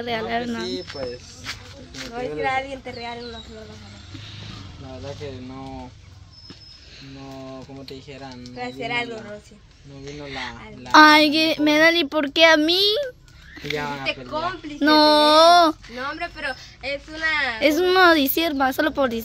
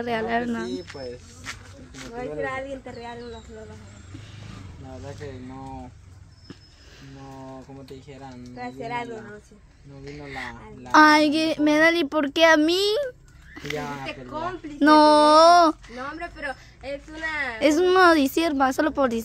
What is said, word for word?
Real, no. Sí, pues. No hay que dar diente real en una flor. La verdad que no, no, como te dijeran, no hacer algo, la, no vino la, la ay, Medali, ¿por qué a mí? Ya te cómplice. No. No, hombre, pero es una... Es una odisierva, solo por